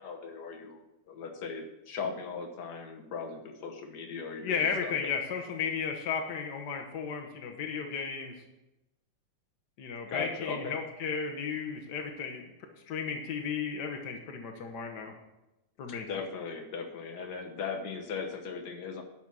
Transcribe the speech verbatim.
How they are you, let's say, shopping all the time, browsing through social media? Are you Yeah, doing stuff everything. Yeah, social media, shopping, online forums, you know, video games, you know, Gotcha. banking, Okay. healthcare, news, everything, pr- streaming T V, everything's pretty much online now for me. Definitely, definitely. And then that being said, since everything is